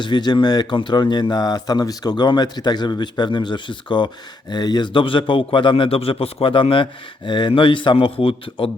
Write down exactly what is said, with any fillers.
Wjedziemy kontrolnie na stanowisko geometrii, tak żeby być pewnym, że wszystko jest dobrze poukładane, dobrze poskładane. No i samochód odda